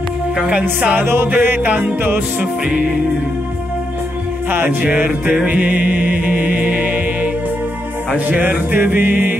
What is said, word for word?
cansado de tanto sufrir. Ayer te vi, ayer te vi,